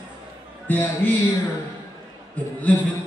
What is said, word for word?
They are here in living